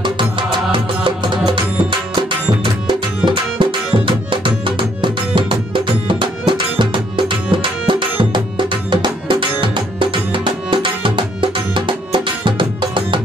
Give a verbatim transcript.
(no speech)